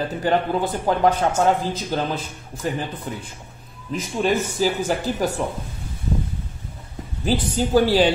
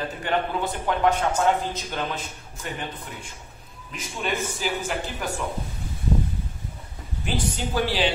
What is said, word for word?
A temperatura você pode baixar para vinte gramas o fermento fresco. Misturei os secos aqui, pessoal. vinte e cinco mililitros